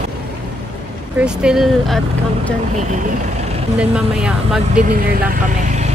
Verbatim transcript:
We're still at Compton Hay. And then mamaya mag-dinner lang kami.